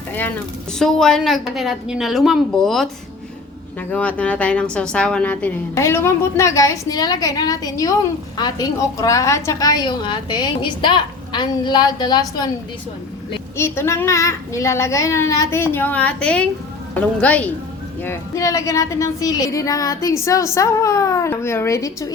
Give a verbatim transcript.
Ayan o. So, while nagpantay natin yun na lumambot, nagawa na tayo ng sausawan natin. Ayan. Dahil lumambot na guys, nilalagay na natin yung ating okra at saka yung ating isda. And la the last one, this one. Ito na nga, nilalagay na natin yung ating malunggay. Yeah. Nilalagay natin ng sili. Ready na ang ating sausawan. We are ready to eat.